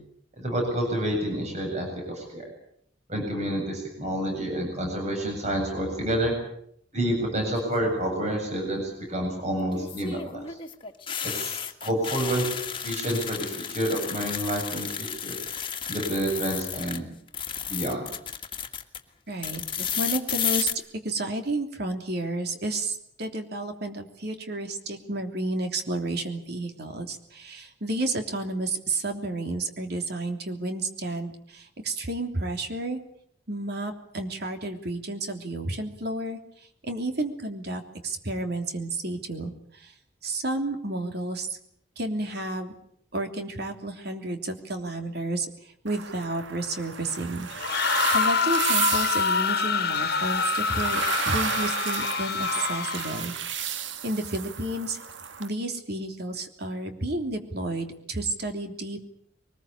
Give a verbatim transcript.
It's about cultivating a shared ethic of care. When communities, technology, and conservation science work together, the potential for recovery and resilience becomes almost limitless. It's hopeful with vision for the future of marine life in the future, the Philippines and beyond. Right. One of the most exciting frontiers is the development of futuristic marine exploration vehicles. These autonomous submarines are designed to withstand extreme pressure, map uncharted regions of the ocean floor, and even conduct experiments in situ. Some models can have or can travel hundreds of kilometers without resurfacing, collecting samples and imaging lifelines that were previously inaccessible. In the Philippines, these vehicles are being deployed to study deep